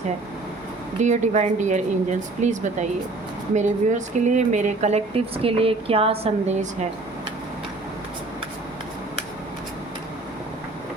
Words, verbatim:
है। Dear divine, dear angels, please बताइए मेरे व्यूअर्स के लिए, मेरे कलेक्टिव्स के लिए क्या संदेश है।